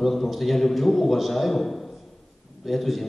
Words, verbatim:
Потому что я люблю, уважаю эту землю.